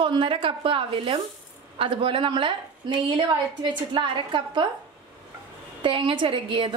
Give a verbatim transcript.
ഒന്നര കപ്പ് അവിലും അതുപോലെ നമ്മൾ നെയ്യിൽ വഴറ്റി വെച്ചിട്ടുള്ള അര കപ്പ് തേങ്ങ ചിരകിയതും